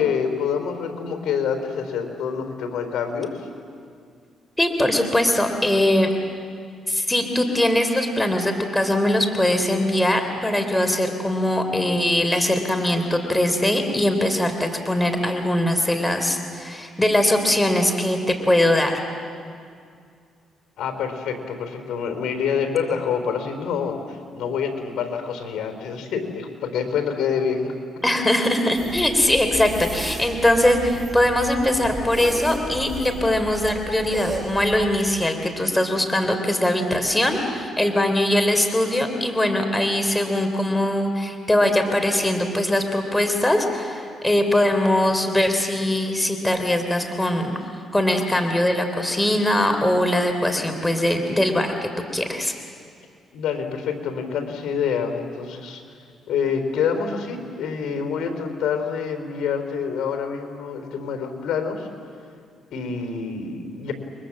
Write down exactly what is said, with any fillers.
Eh, podemos ver como que antes de hacer todos los temas de cambios. Sí, por supuesto. Eh, si tú tienes los planos de tu casa, me los puedes enviar para yo hacer como eh, el acercamiento tres D y empezarte a exponer algunas de las, de las opciones que te puedo dar. Ah, perfecto, perfecto. Me, me iría de verdad como para así no, no voy a tumbar las cosas ya antes, para que después no quede bien. Sí, exacto. Entonces, podemos empezar por eso y le podemos dar prioridad como a lo inicial que tú estás buscando, que es la habitación, el baño y el estudio. Y bueno, ahí según cómo te vaya apareciendo pues las propuestas, eh, podemos ver si, si te arriesgas con, con el cambio de la cocina o la adecuación pues de- del bar que tú quieres. Dale, perfecto, me encanta esa idea. Entonces, eh, quedamos así. Eh, voy a tratar de enviarte ahora mismo el tema de los planos y ya.